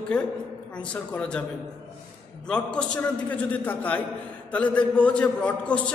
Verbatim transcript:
কে answer করা যাবে। Broad কোশ্চেনের দিকে যদি তাকাই তাহলে দেখবো যে ব্রড কোশ্চেন